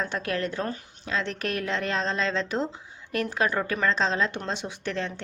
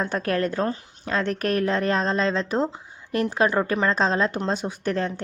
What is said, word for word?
ಅಂತ ಕೇಳಿದರು. ಅದಕ್ಕೆ ಇಲ್ಲ ರೀ ಆಗಲ್ಲ, ಇವತ್ತು ನಿಂತ್ಕೊಂಡು ರೊಟ್ಟಿ ಮಾಡೋಕ್ಕಾಗಲ್ಲ, ತುಂಬ ಸುಸ್ತಿದೆ ಅಂತ